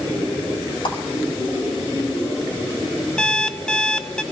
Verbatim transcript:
(no speech)